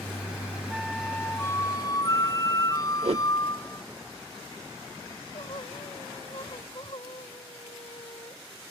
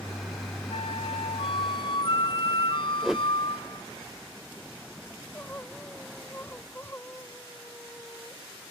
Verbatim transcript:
(no speech)